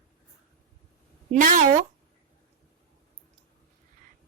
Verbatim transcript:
Now